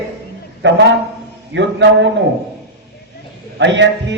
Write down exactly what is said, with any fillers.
તમામ યોજનાઓનો અહીંયાથી